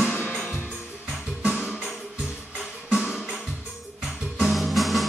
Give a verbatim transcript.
(no speech)